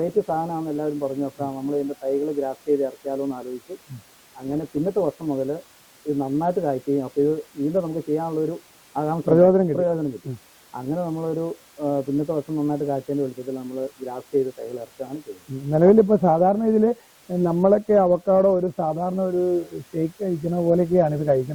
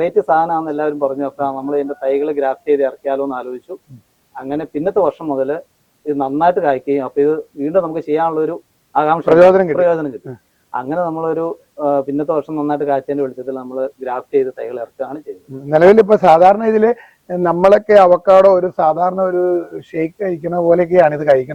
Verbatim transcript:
Rate സാധനമാണെന്ന് എല്ലാവരും പറഞ്ഞു. അപ്പോൾ നമ്മൾ ഇതിൻ്റെ തൈകൾ ഗ്രാഫ്റ്റ് ചെയ്ത് ഇറക്കിയാലോ എന്ന് ആലോചിച്ചു. അങ്ങനെ പിന്നത്തെ വർഷം മുതൽ ഇത് നന്നായിട്ട് കായ്ക്കുകയും അപ്പോൾ ഇത് വീണ്ടും നമുക്ക് ചെയ്യാനുള്ളൊരു ആകാംക്ഷ പ്രയോജനം പ്രയോജനം കിട്ടും. അങ്ങനെ നമ്മളൊരു പിന്നത്തെ വർഷം നന്നായിട്ട് കായ്ച്ചതിൻ്റെ വെളിച്ചത്തിൽ നമ്മൾ ഗ്രാഫ്റ്റ് ചെയ്ത് തൈകൾ ഇറക്കുകയാണ് ചെയ്യുന്നത്. നിലവിൽ ഇപ്പോൾ സാധാരണ ഇതിൽ നമ്മളൊക്കെ അവക്കാഡോ ഒരു സാധാരണ ഒരു ഷേക്ക് കഴിക്കുന്ന പോലെയൊക്കെയാണ് ഇത് കഴിക്കുന്നത്.